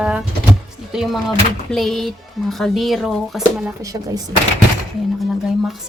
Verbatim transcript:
Ito yung mga big plate, mga kaldero, kasi malaki siya guys. Ayan, nakalagay max